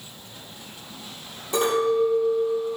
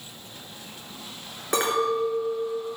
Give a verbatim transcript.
(no speech)